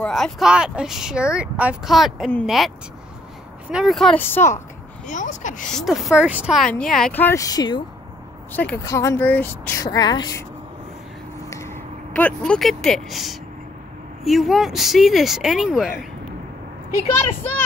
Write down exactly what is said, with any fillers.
I've caught a shirt. I've caught a net. I've never caught a sock. You almost caught a shoe. This is the first time. Yeah, I caught a shoe. It's like a Converse trash. But look at this. You won't see this anywhere. He caught a sock.